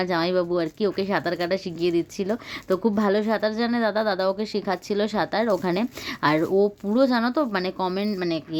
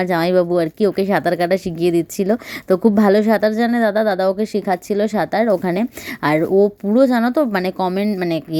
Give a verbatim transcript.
জামাইবাবু আর কি ওকে সাঁতার কাটা শিখিয়ে দিচ্ছিল। তো খুব ভালো সাঁতার জানে দাদা, দাদা ওকে শেখাচ্ছিল সাঁতার ওখানে। আর ও পুরো জানো তো মানে কমেন্ট মানে